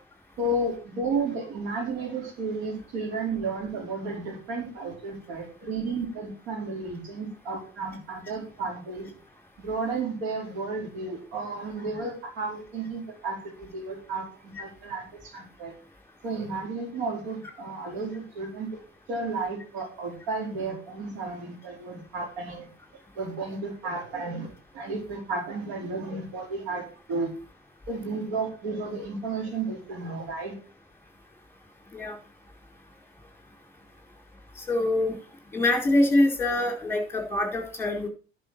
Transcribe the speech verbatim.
So, through the imaginative stories, children learn about the different cultures, right? Reading myths and religions uh, from other countries broadens their worldview. Um, they will have thinking capacity, they will have some cultural understanding, right? So, imagination also uh, allows the children to picture life uh, outside their own surroundings, like what's happening, what's going to happen, and if it happens like this, means what we have to do. So these are these are the information they should know, right? Yeah. So imagination is a like a part of childhood